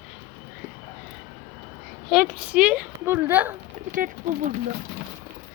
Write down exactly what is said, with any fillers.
Hepsi bunda. Bir tek bu bunda.